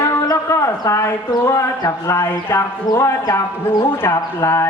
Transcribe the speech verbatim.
แล้วก็สายตัวจับไหล่จับหัวจับหูจับไหล่